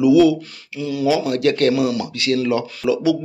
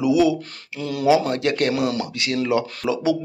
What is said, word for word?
lówó wọ́n mọ̀ jẹ́ kẹ́ ẹ mọ̀ mọ̀ bí ṣe ń lọ gbogbo